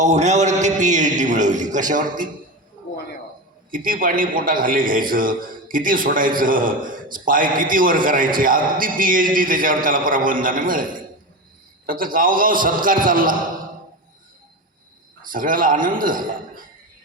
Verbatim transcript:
पोहण्यावरती P H D मिळवली. कशावरती? किती पाणी पोटाखाली घ्यायचं, किती सोडायचं, पाय किती वर करायचे, अगदी पी एच डी त्याच्यावर त्याला प्रबंधाने मिळाली. तर गावगाव सत्कार चालला, सगळ्याला आनंद झाला.